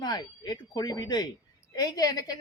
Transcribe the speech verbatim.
নাই এইটো খৰি বিদেই এই যে এনেকৈ